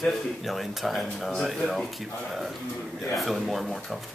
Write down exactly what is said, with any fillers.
you know, in time, uh, you know, I'll keep uh, you know, feeling more and more comfortable.